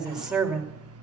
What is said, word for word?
a servant